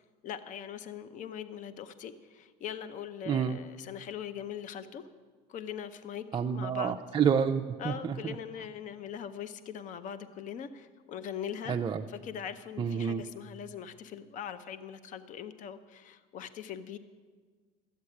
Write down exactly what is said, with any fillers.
لأ، يعني مثلًا يوم عيد ميلاد أختي، يالّا نقول إمم. سَنة حلوة يا جميل لخالته، كُلّنا في mic مع بعض، الله! حلو أوي. آه، كُلّنا ن نعمل لها voice كده مع بعض كُلّنا ونغني لها، حلو أوي. فكده عرفوا إن في حاجة اهم. اسمها لازم أحتفل أعرف عيد ميلاد خالته إمتى و واحتفل بيه.